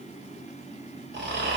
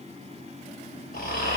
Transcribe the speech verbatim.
(no speech)